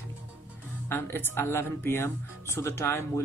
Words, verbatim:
and it's eleven p m so the time will